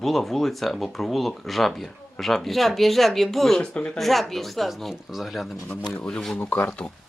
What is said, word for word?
Була вулиця або провулок Жаб'я. Жаб'я, Жаб'я, Жаб'я, було. Ви щось пам'ятаєте? Жаб'я, Давайте знову заглянемо на мою улюблену карту